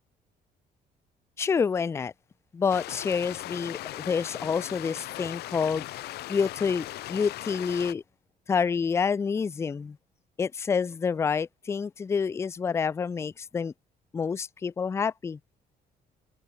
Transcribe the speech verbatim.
Sure, why not? But seriously, there's also this thing called uti- utilitarianism. It says the right thing to do is whatever makes the most people happy.